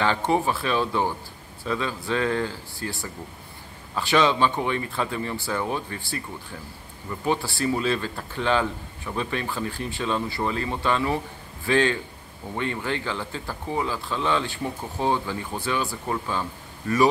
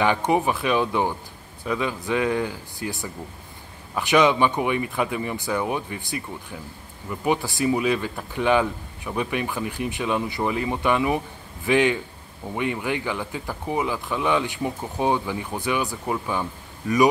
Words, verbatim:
לעקוב אחרי ההודעות, בסדר? זה יהיה סגור. עכשיו, מה קורה אם התחלתם יום סיירות והפסיקו אתכם? ופה תשימו לב את הכלל שהרבה פעמים חניכים שלנו שואלים אותנו ואומרים, רגע, לתת הכל להתחלה, לשמור כוחות, ואני חוזר על זה כל פעם. לא